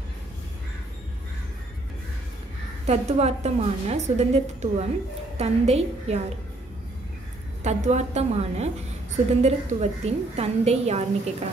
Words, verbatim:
தத்துவார்த்தமான சுதந்திரத்துவம் தந்தை யார்? தத்துவார்த்தமான சுதந்திரத்துவத்தின் தந்தை யாருன்னு கேட்குறாங்க.